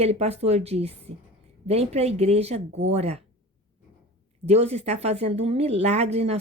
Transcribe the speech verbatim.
Aquele pastor disse, vem para a igreja agora. Deus está fazendo um milagre na